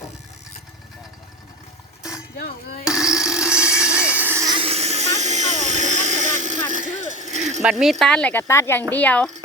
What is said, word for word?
ย่องเลยบัดมีตัดเลยก็ตัดอย่างเดียว